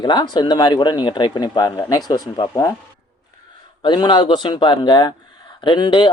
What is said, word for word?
So இந்த மாதிரி கூட நீங்கள் ட்ரை பண்ணி பாருங்கள். நெக்ஸ்ட் கொஸ்டின் பார்ப்போம். பதிமூணாவது கொஸ்டின் பாருங்கள். ரெண்டு